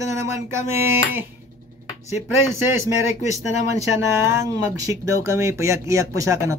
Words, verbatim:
Na naman kami. Si Princess may request na naman siya ng mag-shake daw kami. Payak-iyak po siya.